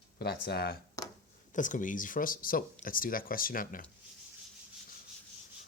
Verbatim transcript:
But that's uh, that's going to be easy for us. So let's do that question out now.